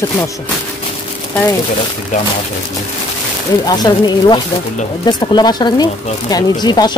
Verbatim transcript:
اتناشر. تمام. كده بتدعم عشرة جنيه. عشرة جنيه الواحده؟ الدستة كلها ب عشرة جنيه؟ يعني تجيب عشرة